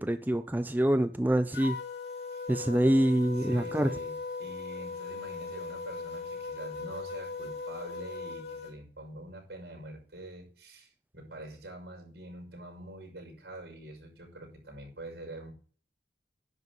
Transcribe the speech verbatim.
sprechi occasione, ma sì, essere ahí en la cárcel. Y entonces imagínese una persona que quizás no sea culpable y que se le imponga una pena de muerte, me parece ya más bien un tema muy delicado y eso yo creo que también puede ser em,